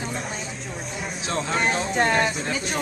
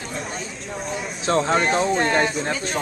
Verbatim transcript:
So how'd it go? What you guys been up to?